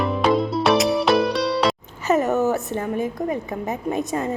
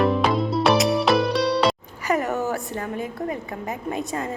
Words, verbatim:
Hello അസ്സലാമു അലൈക്കും, welcome back my channel.